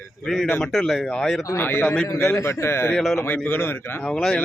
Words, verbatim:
கிரீனிடா மட்டும் இல்லை, ஆயிரத்துக்கும் மேற்பட்ட அமைப்புகள் பெரிய அளவில் அமைப்புகளும் இருக்கிறாங்க. அவங்களாம்